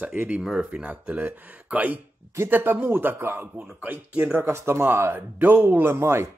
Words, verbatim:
Eddie Murphy näyttelee kai, ketäpä muutakaan kuin kaikkien rakastamaa Dolemite.